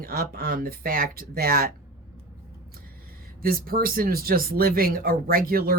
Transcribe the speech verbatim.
up on the fact that this person was just living a regular